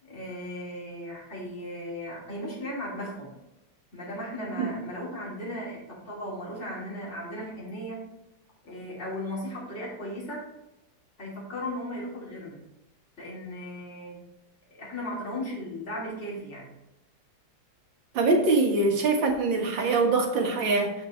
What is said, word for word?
آآ هي هيمشّي اللعب على دماغهم، ما دام إحنا إمم. ما ما لقوش عندنا الطبطبة وما لقوش عندنا عندنا الحنيّة آآ أو النصيحة بطريقة كويسة، هيفكّروا إن هم يروحوا لغيرنا، لإن إحنا ما عطيناهمش الدعم الكافي يعني. طَب أنتِ شايفة إن الحياة وضغط الحياة